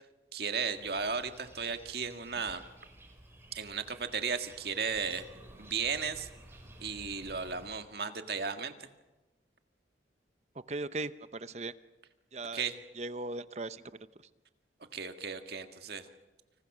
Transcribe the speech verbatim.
quiere, yo ahorita estoy aquí en una, en una cafetería, si quiere, vienes y lo hablamos más detalladamente. Ok, ok, me parece bien. Ok, Ya llego dentro de cinco minutos. ok, ok, ok, entonces